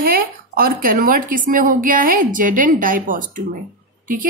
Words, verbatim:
है और कन्वर्ट किस में हो गया है, जेड एन डाई पॉजिटिव में। ठीक है।